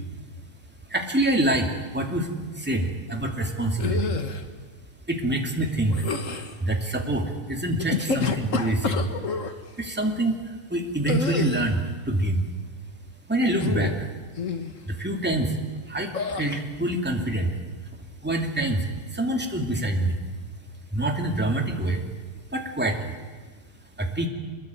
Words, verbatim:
Actually, I like what you said about responsibility. It makes me think that support isn't just something we receive, it's something we eventually learn to give. When I look back, the few times I felt fully confident were the times someone stood beside me, not in a dramatic way, but quietly. A teacher